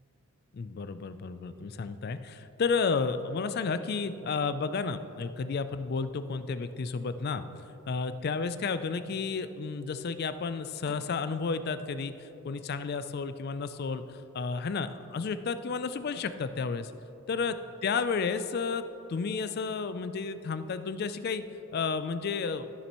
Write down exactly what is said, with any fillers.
बरोबर, बरोबर. तुम्ही सांगताय. तर अ, मला सांगा, की अ, बघा ना, अ, कधी आपण बोलतो कोणत्या व्यक्तीसोबत ना, अ, त्यावेळेस काय होतं ना, की अं, जसं की आपण सहसा अनुभव येतात कधी, कोणी चांगले असोल किंवा नसोल, अ, है ना, असू शकतात किंवा नसू पण शकतात त्यावेळेस. तर अ, त्यावेळेस अ, तुम्ही असं म्हणजे थांबता तुमची अशी काही अ, म्हणजे